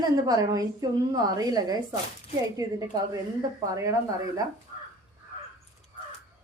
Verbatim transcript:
എന്ന് പറയണോ എനിക്കൊന്നും അറിയില്ല ഗൈസ്, സത്യമായിട്ട് ഇതിൻ്റെ കളർ എന്ത് പറയണം എന്നറിയില്ല.